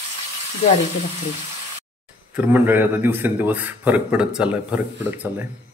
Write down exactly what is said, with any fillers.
ज्वारीची भाकरी. तर मंडळी आता दिवसेंदिवस फरक पडत चाललाय फरक पडत चाललाय